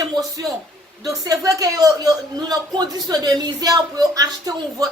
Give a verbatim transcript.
émotion. Donc c'est vrai que yo, yo, nous avons condition de misère pour acheter un vote